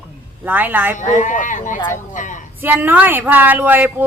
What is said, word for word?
หลายหลายปูเซียนน้อยพารวยปู